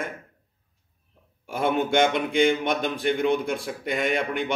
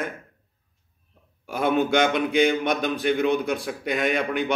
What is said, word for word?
हम ज्ञापन के माध्यम से विरोध कर सकते हैं या अपनी